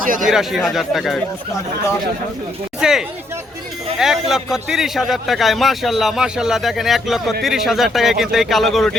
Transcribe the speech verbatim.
তিরাশি হাজার টাকায়, এক লক্ষ তিরিশ হাজার টাকায়। মাশাল্লাহ মাশাল্লাহ, দেখেন এক লক্ষ তিরিশ হাজার টাকায় কিন্তু এই কালো গরুটি